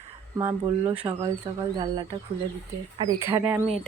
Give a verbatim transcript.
মা বলল সকাল সকাল জানলাটা খুলে দিতে। আর এখানে আমি এটা